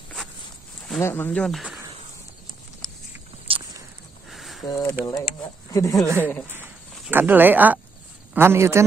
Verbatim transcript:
Enggak, Mang Jon. Kedele enggak? Kedele. Kadele, A. Ngan ieu teh